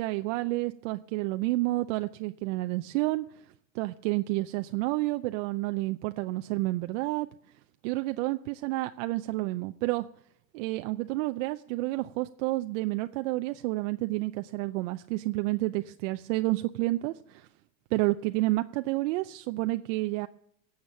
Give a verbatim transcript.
iguales, todas quieren lo mismo, todas las chicas quieren atención, todas quieren que yo sea su novio, pero no les importa conocerme en verdad. Yo creo que todos empiezan a, a pensar lo mismo. Pero, eh, aunque tú no lo creas, yo creo que los hostos de menor categoría seguramente tienen que hacer algo más que simplemente textearse con sus clientas. Pero los que tienen más categorías, supone que ya